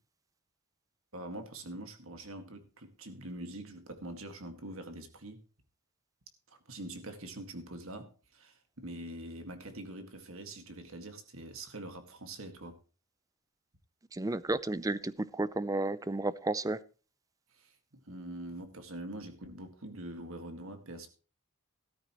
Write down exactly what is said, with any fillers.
Bah, moi, personnellement, je suis branché un peu tout type de musique. Je vais pas te mentir, je suis un peu ouvert d'esprit. Franchement, c'est une super question que tu me poses là. Mais ma catégorie préférée, si je devais te la dire, c'était, serait le rap français, et toi? Ok, d'accord. T'é- t'é- T'écoutes quoi comme, euh, comme rap français? Hum, moi, personnellement, j'écoute beaucoup de Werenoi, P S.